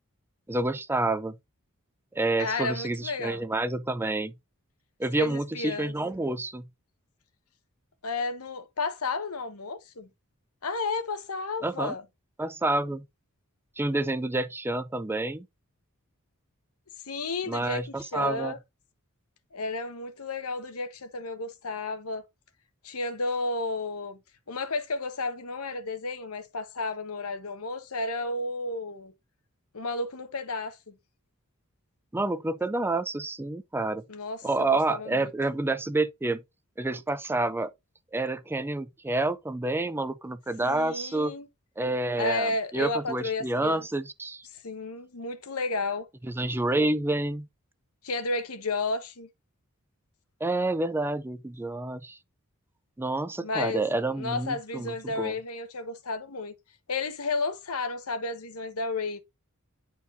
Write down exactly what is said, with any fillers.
Mas eu gostava. É, se for Cara, ver muito Segredos Espiões legal. Demais, eu também. Eu via Segredos muito esses filmes no Espiãs. almoço. É, no... Passava no almoço? Ah, é, Aham, passava. passava. Tinha um desenho do Jack Chan também, Sim, do mas Jack passava. Chan. Era muito legal do Jack Chan também, eu gostava. Tinha do. Uma coisa que eu gostava que não era desenho, mas passava no horário do almoço, era o. O Maluco no Pedaço. Maluco no pedaço, assim, cara. Ó, Nossa, eu ó, gostava é, eu muito. lembro do S B T. Às vezes passava. Era Kenny e Kel também, Maluco no Pedaço. Sim. É, É, Eu, eu, a a Patroa e as as Crianças. Crianças. Sim, muito legal. Visões de Raven. Tinha Drake e Josh, É verdade, Rick e Josh. Nossa, cara, mas, era nossa, as muito, visões muito da bom. Raven eu tinha gostado muito. Eles relançaram, sabe, as visões da Raven.